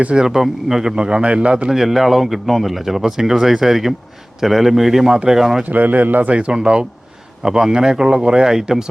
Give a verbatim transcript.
Size ചിലപ്പം നിങ്ങൾക്ക് കിട്ടണം, കാരണം എല്ലാത്തിലും എല്ലാ അളവും കിട്ടണമെന്നില്ല. ചിലപ്പോൾ സിംഗിൾ സൈസ് ആയിരിക്കും, ചിലതിൽ മീഡിയം മാത്രമേ കാണൂ, ചിലതിൽ എല്ലാ സൈസും ഉണ്ടാവും. അപ്പോൾ അങ്ങനെയൊക്കെയുള്ള കുറേ ഐറ്റംസ്